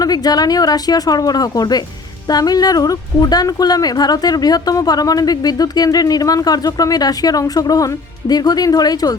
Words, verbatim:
পারমাণবিক জ্বালানি ও রাশিয়া সরবরাহ করবে। তামিলনাড়ুর কুডানকুলামে ভারতের বৃহত্তম পারমাণবিক বিদ্যুৎ কেন্দ্রের নির্মাণ কার্যক্রমে রাশিয়ার অংশগ্রহণ দীর্ঘদিন ধরেই চলছে।